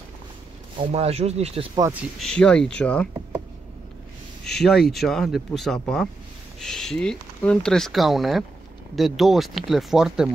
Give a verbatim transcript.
Au mai ajuns niște spații și aici și aici de pus apa și între scaune de două sticle foarte mari.